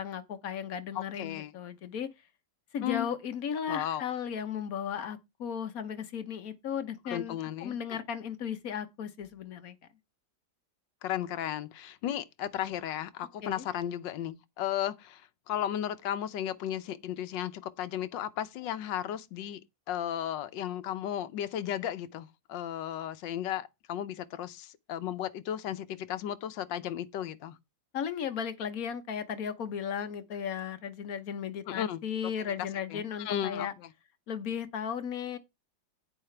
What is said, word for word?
Ngaku kayak nggak dengerin Oke. gitu. Jadi, Mmm, sejauh inilah wow. hal yang membawa aku sampai ke sini itu dengan aku Keberuntungannya, mhm. mendengarkan intuisi aku sih sebenarnya, Kak. Keren keren. Nih, eee, terakhir ya, aku Oke. penasaran juga nih, eee, kalau menurut kamu sehingga punya si intuisi yang cukup tajam itu apa sih yang harus di eee, yang kamu biasa jaga gitu, eee, sehingga kamu bisa terus, eee, membuat itu sensitivitasmu tuh setajam itu gitu? Paling ya balik lagi yang kayak tadi aku bilang gitu ya, rajin-rajin Mhm, meditasi, rutinitas ini, rajin-rajin untuk mmm, kayak oke. lebih tahu nih